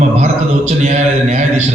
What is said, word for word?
ಭಾರತದ ಉಚ್ಚ ನ್ಯಾಯಾಲಯದ ನ್ಯಾಯಾಧೀಶರ